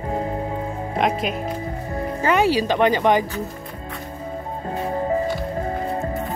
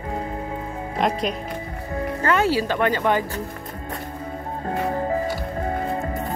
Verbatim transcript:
Okay. Ryan tak banyak baju.